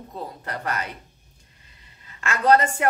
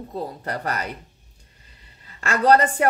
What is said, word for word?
conta, vai. Agora, se